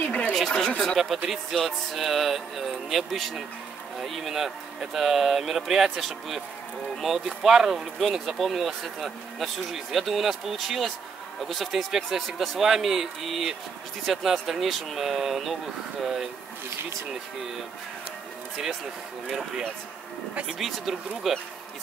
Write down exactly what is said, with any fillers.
Честь лежит себя подарить, сделать э, необычным э, именно это мероприятие, чтобы у молодых пар, влюбленных запомнилось это на всю жизнь. Я думаю, у нас получилось. Госавтоинспекция всегда с вами, и ждите от нас в дальнейшем э, новых э, удивительных и интересных мероприятий. Спасибо. Любите друг друга.